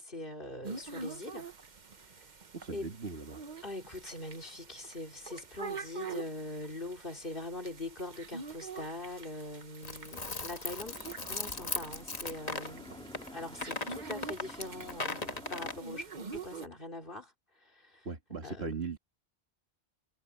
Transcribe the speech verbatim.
C'est euh, sur les îles. Oh, ça et... beau là-bas. Ah, écoute, c'est magnifique, c'est, c'est splendide. Euh, l'eau, c'est vraiment les décors de cartes postales. Euh, la Thaïlande, c'est vraiment sympa. Hein. C'est, euh... Alors, c'est tout à fait différent euh, par rapport au Japon, quoi, ça n'a rien à voir. Ouais, bah c'est euh... pas une île